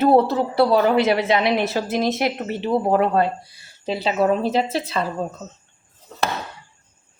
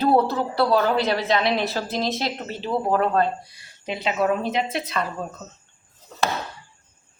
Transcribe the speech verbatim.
একটু অতিরিক্ত বড় হয়ে যাবে, জানেন এইসব জিনিসে একটু ভিডিও বড় হয়। তেলটা গরম হয়ে যাচ্ছে, ছাড়বো এখন।